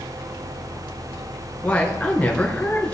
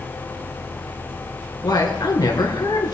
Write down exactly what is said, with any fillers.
Why, I never heard